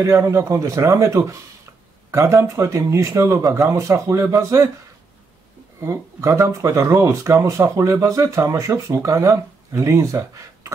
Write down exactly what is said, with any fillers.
არ უნდა კონდეს რამე თუ გადამწყვეტი მნიშვნელობა გამოსახულებაზე, გადამწყვეტ როლს გამოსახულებაზე თამაშობს უკანა ლინზა.